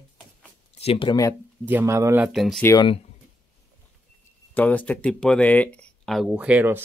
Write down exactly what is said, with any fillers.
siempre me ha llamado la atención todo este tipo de agujeros